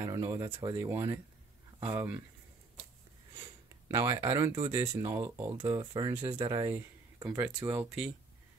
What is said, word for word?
I don't know, that's how they want it. Um, now I, I don't do this in all, all the furnaces that I convert to L P.